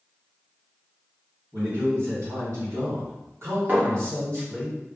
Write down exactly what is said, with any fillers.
When the Gillies had time to be gone, Conrad and Sons played